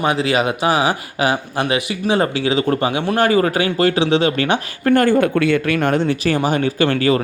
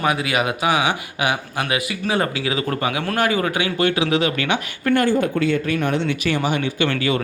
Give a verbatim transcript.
மாதிரியாகத்தான் அந்த சிக்னல் அப்படிங்கிறது கொடுப்பாங்க. முன்னாடி ஒரு ட்ரெயின் போயிட்டு இருந்தது அப்படின்னா பின்னாடி வரக்கூடிய ட்ரெயினானது நிச்சயமாக நிற்க வேண்டிய ஒரு